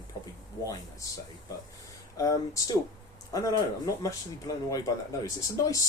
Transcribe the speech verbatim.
probably wine, I'd say, but um, still, I don't know, I'm not massively blown away by that nose. It's a nice